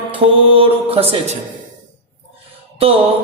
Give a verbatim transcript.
થોડું ખસે છે. તો